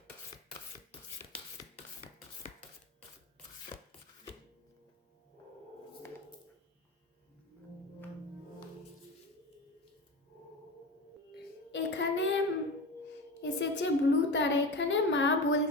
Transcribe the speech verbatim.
এখানে এসেছে ব্লু তারা, এখানে মা বল